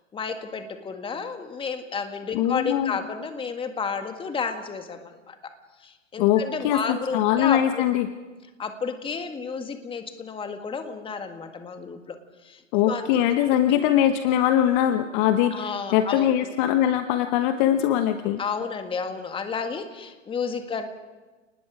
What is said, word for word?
Mic పెట్టకుండా మేము I mean recording ఓహ్! కాకుండా మేమే పాడుతూ డాన్స్ వేసామన్నమాట. ఎందుకంటే ఓకే. మా అసలు చాలా గ్రూప్‌లో నైస్ అప్పుడు అండి. అప్పటికే మ్యూజిక్ నేర్చుకున్న వాళ్ళు కూడా ఉన్నారన్నమాట మా గ్రూప్‌లో. So, okay. అంటే అందుకని సంగీతం నేర్చుకునే వాళ్ళున్నారు. అది ఆ! ఎక్కడ అవును. ఏ స్వరం ఎలా పలకాలో తెలుసు వాళ్ళకి. అవునండి. అవును. అలాగే మ్యూజిక్ అన్